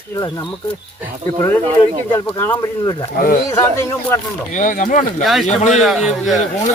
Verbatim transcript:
ഇല്ല, നമുക്ക് പ്രകൃതിയിൽ ഒരിക്കലും ചിലപ്പോൾ കാണാൻ പറ്റുന്നില്ല. ഈ സാധനത്തിന് മുമ്പ് കണ്ടുണ്ടോ?